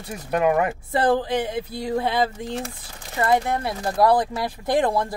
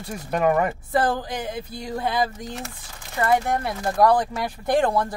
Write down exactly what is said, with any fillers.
It's been all right. So if you have these, try them, and the garlic mashed potato ones are